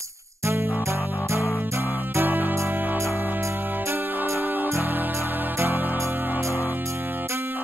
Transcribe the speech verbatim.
(no speech)